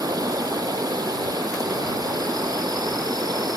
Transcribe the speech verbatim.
(no speech)